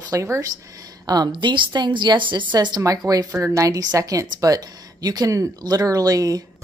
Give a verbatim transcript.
flavors. Um, these things, yes, it says to microwave for ninety seconds, but you can literally